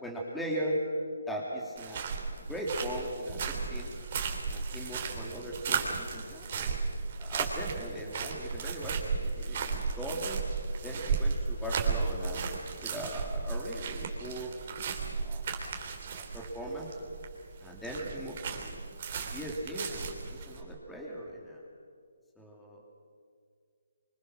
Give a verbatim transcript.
when a player that is in a great form in a good team and he moves to another team, uh, then he did very well. He did Dortmund, then he went to Barcelona with a, a really cool uh, performance, and then he moved to P S G. He's another player right now. So